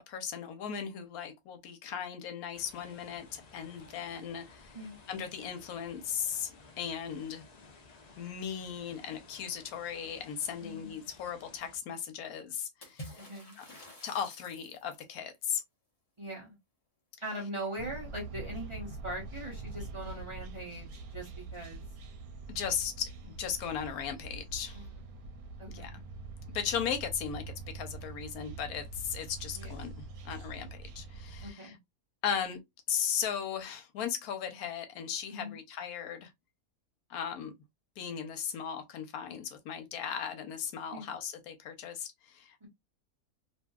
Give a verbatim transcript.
a person, a woman who, like, will be kind and nice one minute and then Mhm. under the influence and mean and accusatory and sending Mhm. these horrible text messages, Okay. um, to all three of the kids. Yeah. Out of nowhere? Like, did anything spark it, or is she just going on a rampage just because? Just just going on a rampage. Mhm. Okay. Yeah. But she'll make it seem like it's because of a reason, but it's it's just Yeah. going on a rampage. Okay. Um, so once COVID hit and she had Mhm. retired, um, being in the small confines with my dad and the small Yeah. house that they purchased Mm.